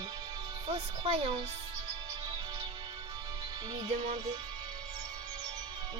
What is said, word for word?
Fausse croyance, lui demandait.